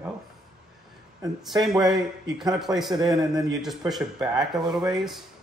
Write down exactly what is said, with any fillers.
Go. And same way, you kind of place it in and then you just push it back a little ways